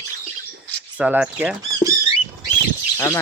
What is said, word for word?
salatga